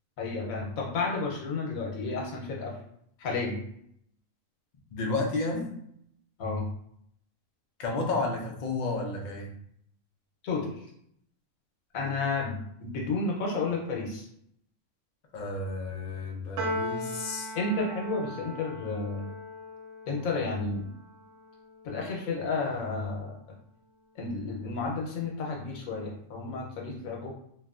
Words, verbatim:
حقيقة فعلا. طب بعد برشلونة دلوقتي ايه احسن فرقة في حاليا؟ دلوقتي يعني اه. كمتعة ولا كقوة ولا كايه؟ توتال. انا بدون نقاش اقول لك باريس. آه باريس. انتر حلوة بس انتر آه، انتر يعني في الاخر فرقة آه، المعدل السن بتاعها كبير شوية، فهم طريقة لعبهم